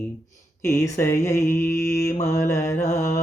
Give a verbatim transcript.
இசையை மலரா